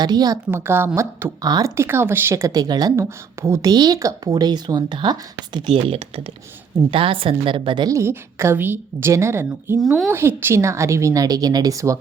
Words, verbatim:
ಕ್ರಿಯಾತ್ಮಕ ಮತ್ತು ಆರ್ಥಿಕ ಅವಶ್ಯಕತೆಗಳನ್ನು ಬಹುತೇಕ ಪೂರೈಸುವಂತಹ ಸ್ಥಿತಿಯಲ್ಲಿರ್ತದೆ. ಇಂತಹ ಸಂದರ್ಭದಲ್ಲಿ ಕವಿ ಜನರನ್ನು ಇನ್ನೂ ಹೆಚ್ಚಿನ ಅರಿವಿನಡೆಗೆ ನಡೆಸುವ